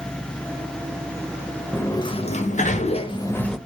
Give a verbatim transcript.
(no speech)